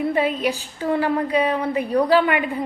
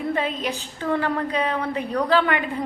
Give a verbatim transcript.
ಇಂದ ಎಷ್ಟು ನಮಗೆ ಒಂದು ಯೋಗ ಮಾಡಿದ